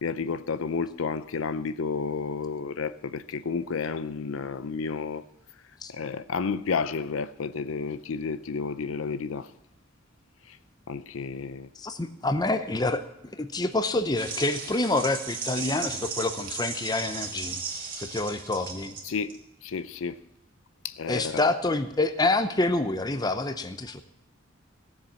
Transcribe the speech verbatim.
mi ha ricordato molto anche l'ambito rap perché comunque è un eh, mio... eh, a me piace il rap, te- te- ti, ti devo dire la verità. Anche... A me il, ti posso dire che il primo rap italiano è stato quello con Frankie High Energy, se te lo ricordi. Sì, sì, sì. È Era... stato, in- e e anche lui arrivava dai centri